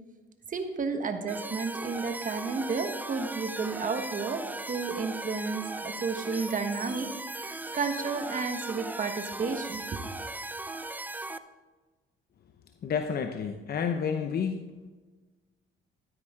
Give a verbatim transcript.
Simple adjustment in the calendar could ripple outward to influence social dynamics, culture, and civic participation. Definitely. And when we